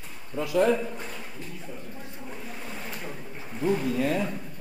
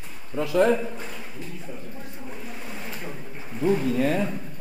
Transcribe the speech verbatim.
Proszę? Długi, nie?